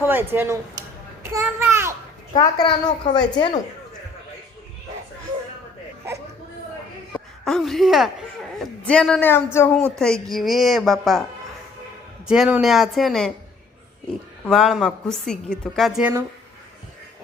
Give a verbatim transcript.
ખવાય જેનું ખવાય કાકરા નો ખવાય જેનું આમ જેનું ને આમ જો હું થઈ ગયું એ બાપા જેનું ને આ છે ને વાળમાં ઘૂસી ગયું હતું કા જેનું